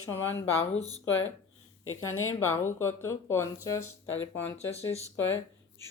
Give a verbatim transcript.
সমান বাহু স্কোয়ার। এখানে বাহু কত পঞ্চাশ, তাহলে পঞ্চাশের স্কোয়ার